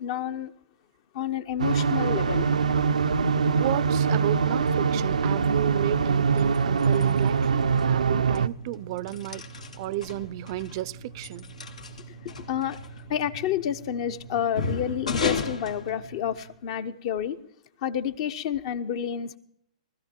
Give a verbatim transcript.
Non, on an emotional level, what's about non-fiction have you read anything compelling lately? I've been trying to broaden my horizon behind just fiction. Uh, I actually just finished a really interesting biography of Marie Curie. Her dedication and brilliance